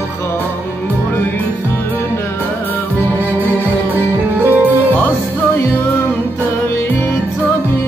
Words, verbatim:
Nur yüzüne hastayım.